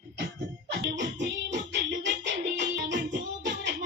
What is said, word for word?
(no speech)